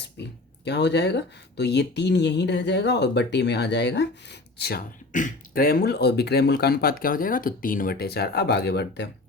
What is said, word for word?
P क्या हो जाएगा, तो ये तीन यहीं रह जाएगा और बटे में आ जाएगा चार। क्रयमूल और विक्रयमूल का अनुपात क्या हो जाएगा, तो तीन बटे चार। अब आगे बढ़ते हैं,